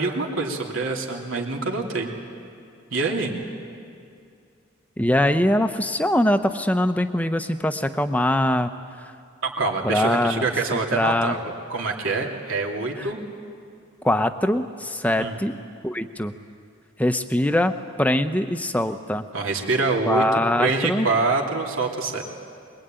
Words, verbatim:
Vi alguma coisa sobre essa, mas nunca adotei. E aí? E aí ela funciona, ela tá funcionando bem comigo assim pra se acalmar, Não, calma, deixa eu pra repetir que essa eu vou até centrar. anotar. Como é que é? É oito. Quatro, sete, Hum. oito. Respira, prende e solta. Então, respira oito, prende Quatro, quatro, solta sete.